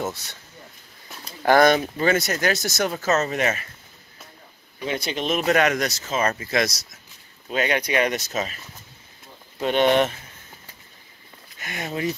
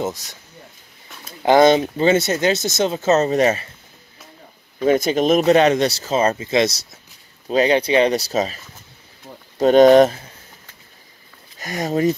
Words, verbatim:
Um, we're going to say, there's the silver car over there. We're going to take a little bit out of this car because the way I got to take out of this car. But, uh, what do you think?